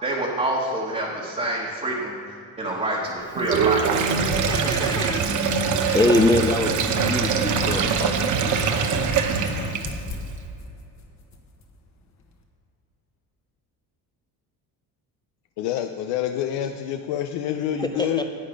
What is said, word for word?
they would also have the same freedom and a right to the free of life. Was that, was that a good answer to your question, Israel? You good?